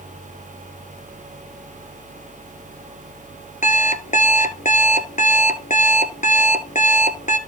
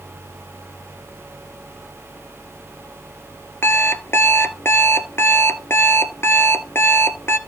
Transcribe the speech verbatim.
(no speech)